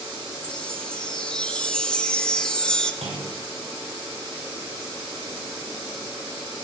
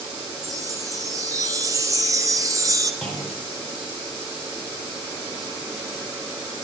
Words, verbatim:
(no speech)